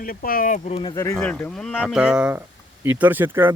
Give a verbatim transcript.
वापरून याचा रिझल्ट म्हणून आम्ही आता इतर शेतकऱ्या